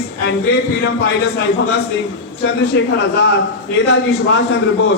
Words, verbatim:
and great freedom fighters like Bhagat Singh, Chandrasekhar Azad, Netaji Subhash Chandra Bose.